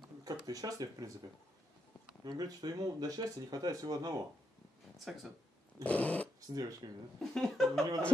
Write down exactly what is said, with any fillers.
Как ты счастлив, в принципе? Он говорит, что ему до счастья не хватает всего одного. Секса. С девушками, да?